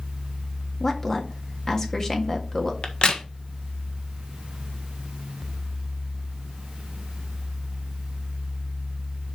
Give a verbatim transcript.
What blood? asked Grushenka, bewildered.